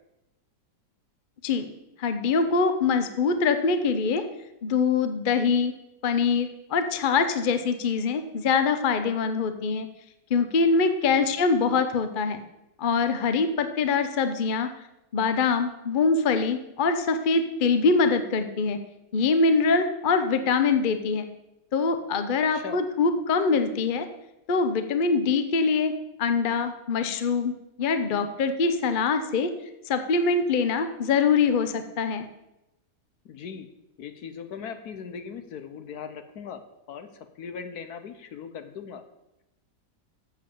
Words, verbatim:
जी, हड्डियों को मजबूत रखने के लिए दूध, दही, पनीर और छाछ जैसी चीज़ें ज़्यादा फायदेमंद होती हैं, क्योंकि इनमें कैल्शियम बहुत होता है। और हरी पत्तेदार सब्जियाँ, बादाम, मूंगफली और सफ़ेद तिल भी मदद करती है। ये मिनरल और विटामिन देती है। तो अगर अच्छा। आपको धूप कम मिलती है, तो विटामिन डी के लिए अंडा, मशरूम या डॉक्टर की सलाह से सप्लीमेंट लेना ज़रूरी हो सकता है। जी, ये चीज़ों का मैं अपनी ज़िंदगी में ज़रूर ध्यान रखूँगा और सप्लीमेंट लेना भी शुरू कर दूँगा।